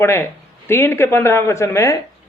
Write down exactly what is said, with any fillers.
पढ़े तीन के पंद्रह वचन में